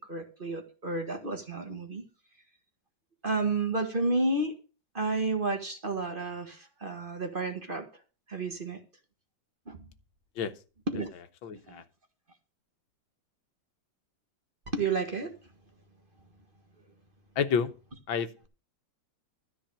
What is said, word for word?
correctly, or, or that was another movie. Um, but for me, I watched a lot of uh, The Parent Trap. Have you seen it? Yes, yes, I actually have. Do you like it? I do. I